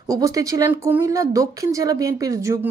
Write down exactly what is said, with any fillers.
উপস্থিত ছিলেন কুমিল্লা দক্ষিণ জেলা বিএনপির যুগ্ম